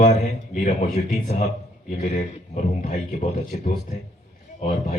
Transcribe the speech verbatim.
हैं मीरा मोहिउद्दीन साहब, ये मेरे मरहूम भाई के बहुत अच्छे दोस्त हैं और भाई